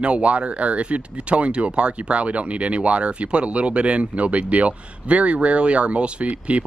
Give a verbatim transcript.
no water, or if you're towing to a park, you probably don't need any water. If you put a little bit in, no big deal. Very rarely are most people